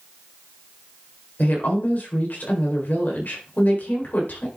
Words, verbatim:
They had almost reached another village when they came to a tiny